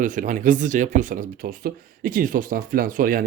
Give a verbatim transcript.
Böyle söyleyeyim. Hani hızlıca yapıyorsanız bir tostu. İkinci tosttan falan sonra yani